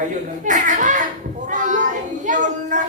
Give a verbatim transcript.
Ayun. Ayun.